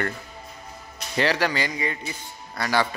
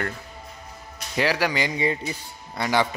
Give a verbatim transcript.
Here the main gate is, and after